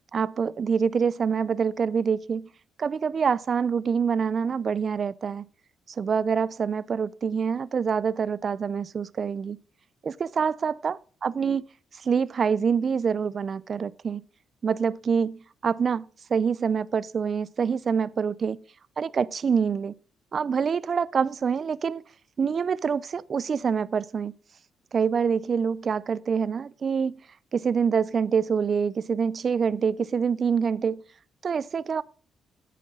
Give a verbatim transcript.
आप धीरे-धीरे समय बदल कर भी देखिए। कभी-कभी आसान रूटीन बनाना ना बढ़िया रहता है। सुबह अगर आप समय पर उठती हैं ना, तो ज़्यादा तरोताज़ा महसूस करेंगी। इसके साथ-साथ ना अपनी स्लीप हाइजीन भी ज़रूर बनाकर रखें। मतलब कि आप ना सही समय पर सोएँ, सही समय पर उठें और एक अच्छी नींद लें। आप भले ही थोड़ा कम सोएँ, लेकिन नियमित रूप से उसी समय पर सोएँ। कई बार देखिए लोग क्या करते हैं ना कि किसी दिन दस घंटे सो लिए, किसी दिन छह घंटे, किसी दिन तीन घंटे। तो इससे क्या